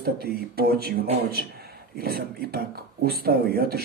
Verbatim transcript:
ostati i poći u noć ili sam ipak ustao i otišao